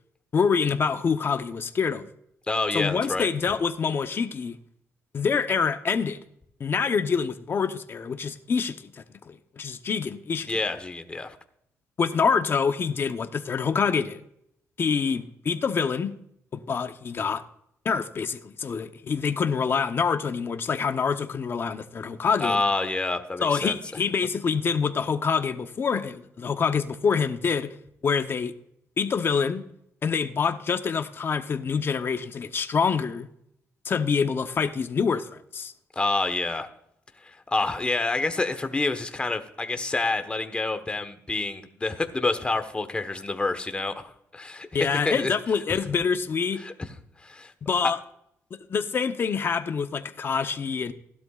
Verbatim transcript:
worrying about who Kage was scared of. Oh, so yeah, once right. they dealt with Momoshiki, their era ended. Now you're dealing with Boruto's era, which is Ishiki, technically. Which is Jigen, Ishiki. Yeah, Jigen, yeah. With Naruto, he did what the third Hokage did. He beat the villain, but he got nerfed, basically. So he, they couldn't rely on Naruto anymore, just like how Naruto couldn't rely on the third Hokage. Ah, uh, yeah, that so makes sense. So he, he basically did what the Hokage before him, the Hokages before him did, where they beat the villain, and they bought just enough time for the new generation to get stronger to be able to fight these newer threats. Ah, uh, yeah. Uh, yeah, I guess that for me it was just kind of, I guess, sad letting go of them being the, the most powerful characters in the verse, you know? Yeah, it definitely is bittersweet. But the same thing happened with like Kakashi and